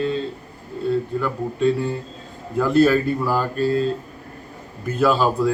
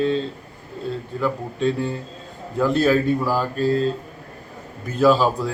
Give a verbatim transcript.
ਜਿਹੜਾ ਬੂਟੇ ਨੇ ਜਾਲੀ ਆਈ ਡੀ ਬਣਾ ਕੇ ਵੀਜ਼ਾ ਹੱਬ ਦੇ